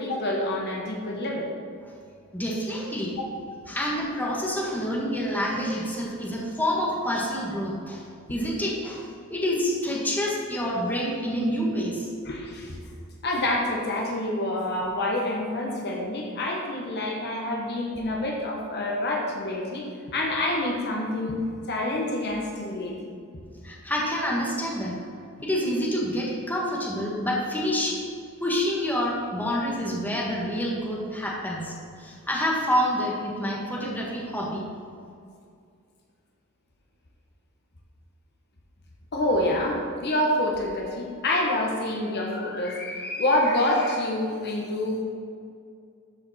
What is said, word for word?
people on a deeper level. Definitely. And the process of learning a language itself is a form of personal growth, isn't it? It is stretches your brain in a new ways. And that's exactly wha- why I'm considering it. I feel like I have been in a bit of a rut lately and I need something challenging and stimulating. I can understand that. It is easy to get comfortable, but finish pushing your boundaries is where the real growth happens. I have found that with my photography hobby. Oh, yeah, your photography. I love seeing your photos. What got you into